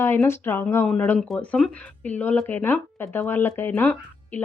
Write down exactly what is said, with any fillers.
అయినా స్ట్రాంగ్గా ఉండడం కోసం పిల్లోళ్ళకైనా పెద్దవాళ్ళకైనా